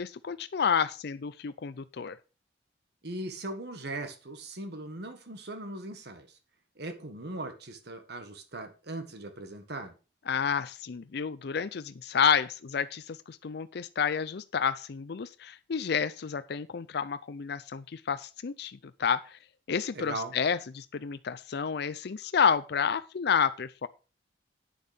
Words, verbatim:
texto continuar sendo o fio condutor. E se algum gesto ou símbolo não funciona nos ensaios, é comum o artista ajustar antes de apresentar? Ah, sim, viu? Durante os ensaios, os artistas costumam testar e ajustar símbolos e gestos até encontrar uma combinação que faça sentido, tá? Esse Legal. processo de experimentação é essencial para afinar a performance.